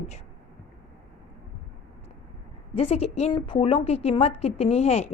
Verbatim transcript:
जैसे कि इन फूलों की कीमत कितनी है।